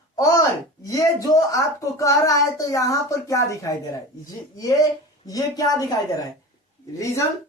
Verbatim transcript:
और ये जो आपको कह रहा है तो यहाँ पर क्या दिखाई दे रहा है, ये ये क्या दिखाई दे रहा है, रीजन